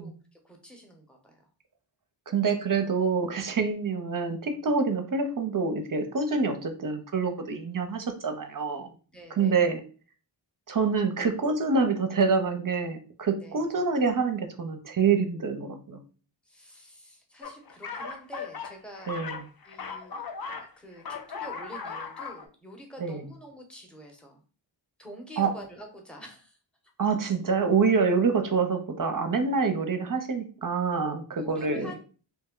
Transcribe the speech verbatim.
그렇게 고치시는가 봐요. 근데 그래도 그 지인님은 틱톡이나 플랫폼도 이렇게 꾸준히 어쨌든 블로그도 이 년 하셨잖아요. 네네. 근데 저는 그 꾸준함이 더 대단한 게 그 네. 꾸준하게 하는 게 저는 제일 힘들더라고요. 사실 그렇긴 한데 제가 네. 이 그 틱톡에 올린 이유도 요리가 네. 너무너무 지루해서 아 동기유발을 하고자. 아 진짜요? 오히려 요리가 좋아서보다 아 맨날 요리를 하시니까 요리를 한 그거를